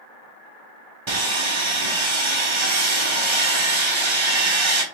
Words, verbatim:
(no speech)